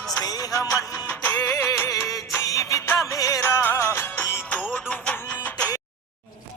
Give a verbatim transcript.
స్నేహమంటే జీవితమేరా.